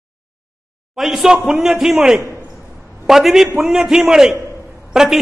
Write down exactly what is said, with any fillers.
પૈસો પુણ્યથી મળે, પદવી પુણ્યથી મળે, પ્રતિ